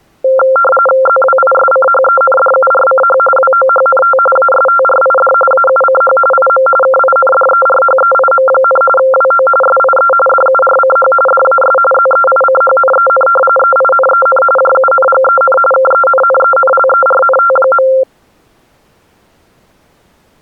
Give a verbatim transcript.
(no speech)